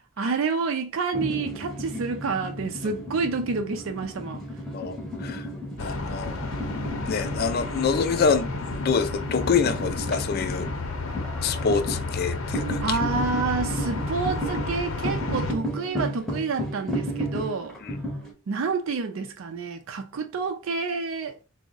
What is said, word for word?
あれをいかにキャッチするかですっごいドキドキしてましたもん。ね、あののぞみさんどうですか、得意な方ですか、そういうスポーツ系っていうか。ああ、スポーツ系結構得意は得意だったんですけど、うん、なんて言うんですかね、格闘系